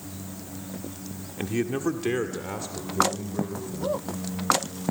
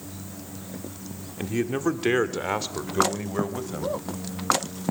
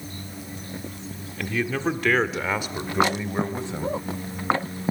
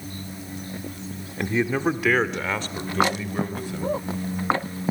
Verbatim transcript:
and he had never dared to ask her to go anywhere with him.